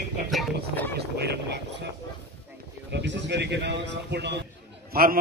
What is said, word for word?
विशेष गरिकन सम्पूर्ण